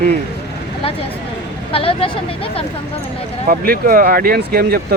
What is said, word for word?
అలా చేస్తున్నారు. పల్లవి ప్రశాంత్ అయితే కన్ఫర్మ్ గా విన్ అవుతారు. పబ్లిక్ ఆడియన్స్ కి ఏం చెప్తారు?